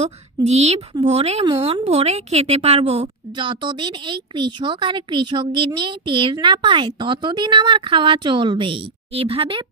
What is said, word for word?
জিভ ভরে মন ভরে খেতে পারবো। যতদিন এই কৃষক আর কৃষক গিন্নি টের না পায় ততদিন আমার খাওয়া চলবেই। এভাবে